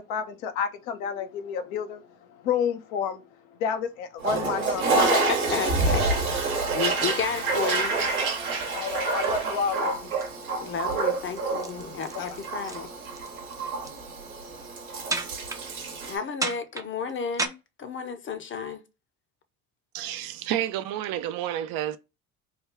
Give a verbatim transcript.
five until I can come down there and give me a building room from Dallas and run my job. You, you got it for you. I love you all. Well, thanks for you. Happy Friday. Hi, Lynette. Good morning. Good morning, sunshine. Hey, good morning. Good morning, cuz.